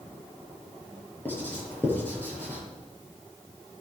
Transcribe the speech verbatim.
(no speech)